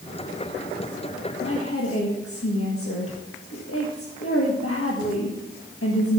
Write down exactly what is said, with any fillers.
My head aches, he answered. It aches very badly, and is